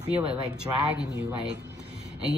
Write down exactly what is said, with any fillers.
feel it like dragging you, like, and